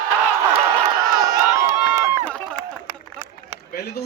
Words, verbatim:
पहले तो